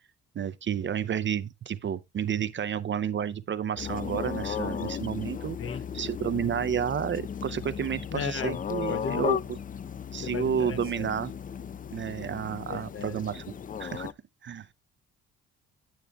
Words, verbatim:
né? Que ao invés de, tipo, me dedicar em alguma linguagem de programação agora, nessa, nesse momento, Sim. se eu dominar I A, consequentemente pode é, ser que eu consigo dominar, né, a, a programação.